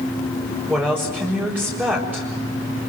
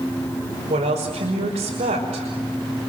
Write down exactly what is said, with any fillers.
What else can you expect?